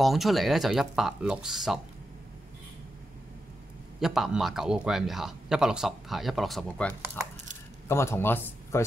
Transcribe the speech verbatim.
磅出嚟咧就一百六十、一百五十九個 gram 嘅嚇，一百六十係一百六十個 gram 嚇。咁啊同我